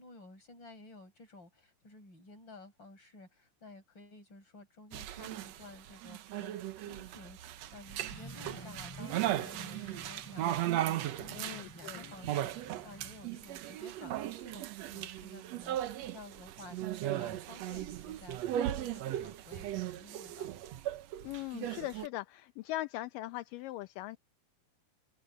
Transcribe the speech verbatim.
都有现在也有这种就是语音的方式，那也可以就是说中间插一段这个播音，对，让你时间不大，当然麻烦大家是这样，好吧。也有一些这样的话，嗯，是的，是的，你这样讲起来的话，其实我想。